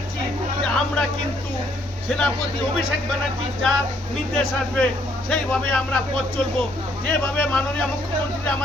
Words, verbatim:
আমরা কিন্তু সেনাপতি অভিষেক ব্যানার্জি যা নির্দেশ আসবে সেইভাবে আমরা পথ চলবো, যেভাবে মাননীয় মুখ্যমন্ত্রী